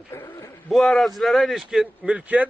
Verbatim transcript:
Bu arazilere ilişkin mülkiyet